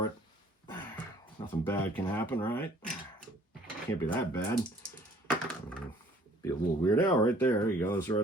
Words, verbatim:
Nothing bad can happen, right? Can't be that bad. I mean, be a little weird. Oh, right there. There you go. That's right.